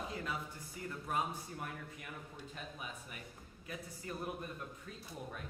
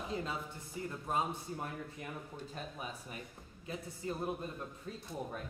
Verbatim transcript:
Lucky enough to see the Brahms C minor piano quartet last night. Get to see a little bit of a prequel right